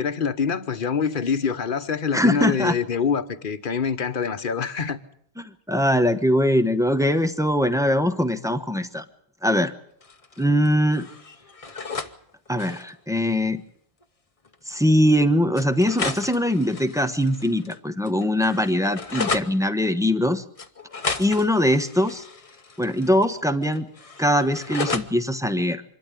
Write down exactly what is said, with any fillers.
era gelatina, pues yo muy feliz y ojalá sea gelatina de, de uva, pe, que, que a mí me encanta demasiado. ¡Hala, qué buena! Ok, estuvo buena. A ver, vamos con esta, vamos con esta. A ver. Mm, a ver. Eh, si en, un- o sea, tienes, un- estás en una biblioteca así infinita, pues, ¿no? Con una variedad interminable de libros. Y uno de estos, bueno, y todos cambian cada vez que los empiezas a leer.